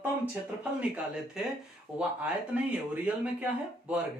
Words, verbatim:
क्षेत्रफल निकाले थे वह आयत नहीं है, वो रियल में क्या है, वर्ग है।